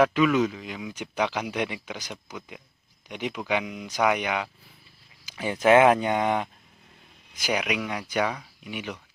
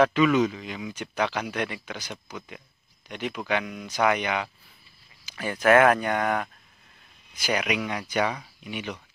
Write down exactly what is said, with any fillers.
dulu loh yang menciptakan teknik tersebut ya. Jadi bukan saya, ya saya hanya sharing aja. Ini loh